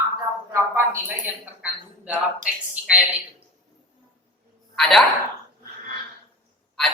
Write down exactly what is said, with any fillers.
ada beberapa nilai yang terkandung dalam teks hikayat itu. Ada?